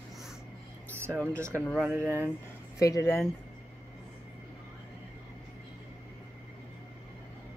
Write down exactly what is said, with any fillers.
So I'm just gonna run it in, fade it in.